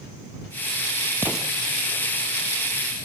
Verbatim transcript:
(no speech)